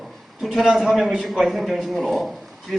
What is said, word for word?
투철한 사명의식과 희생정신으로